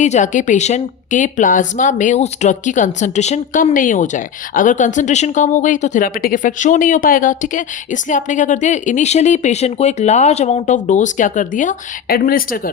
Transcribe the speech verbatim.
जाके पेशेंट के प्लाज्मा में उस ड्रग की कंसंट्रेशन कम नहीं हो जाए। अगर कंसंट्रेशन कम हो गई तो थेरापेटिक इफेक्ट शो नहीं हो पाएगा, ठीक है। इसलिए आपने क्या कर दिया, इनिशियली पेशेंट को एक लार्ज अमाउंट ऑफ डोज क्या कर दिया, एडमिनिस्टर कर